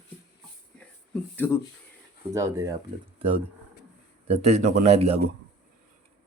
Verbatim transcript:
तू तू जाऊ दे रे आपलं, जाऊ दे, त्याच नको नाद लागू.